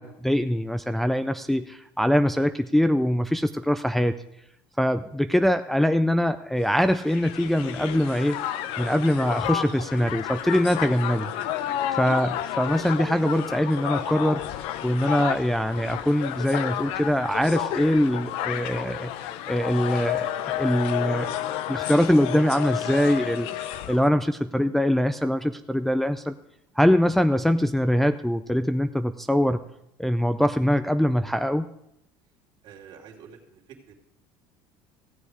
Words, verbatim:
هتضايقني مثلًا، هالاقي نفسي عليّا مسؤوليات كتير وما فيش استقرار في حياتي، فبكده ألاقي إن أنا آآ عارف إيه النتيجة من قبل ما إيه، من قبل ما أخش في السيناريو، فابتدي إن أنا أتجنبه. ف فمثلًا دي حاجة برضه تساعدني إن أنا أقرر، وإن أنا يعني أكون زي ما تقول كده عارف إيه ال آآ ال ال الاختيارات اللي قدّامي عاملة إزاي، ال لو أنا مشيت في الطريق ده إيه اللي هيحصل، لو أنا مشيت في الطريق ده إيه اللي هيحصل. هل مثلًا رسمت سيناريوهات وابتديت إن أنت تتصوّر الموضوع في دماغك قبل ما تحققه؟ آآ عايز أقول لك إن فكرة